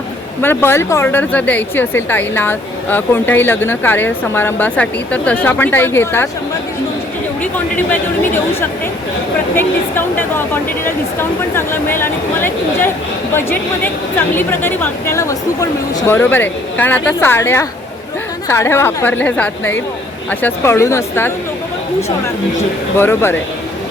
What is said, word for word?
मला bulk order जर द्यायची असेल ताईंना कोणत्याही लग्न कार्य समारंभासाठी तर तशा पण ताई घेतात. जेवढी क्वांटिटी पाहिजे तेवढी मी देऊ शकते. प्रत्येक डिस्काउंट क्वांटिटीला डिस्काउंट पण चांगला मिळेल आणि तुम्हाला तुमच्या बजेटमध्ये चांगली प्रकारे वापरायला वस्तू पण मिळू शकते. बरोबर आहे, कारण आता साड्या साड्या वापरल्या जात नाहीत, अशाच पडून असतात. बरोबर आहे.